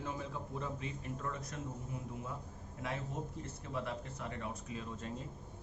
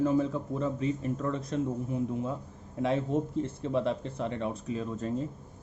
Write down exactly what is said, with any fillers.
Normal का पूरा brief introduction दूंगा एंड आई होप कि इसके बाद आपके सारे डाउट्स क्लियर हो जाएंगे।